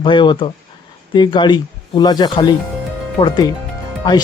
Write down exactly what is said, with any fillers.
भय होतं. ती गाडी पुलाच्या खाली पडते.